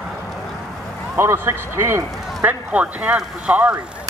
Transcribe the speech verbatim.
Moto sixteen, Ben Cortan Fasari.